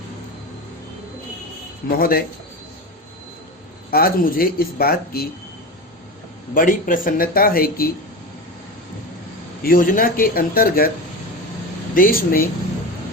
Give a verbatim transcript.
महोदय, आज मुझे इस बात की बड़ी प्रसन्नता है कि योजना के अंतर्गत देश में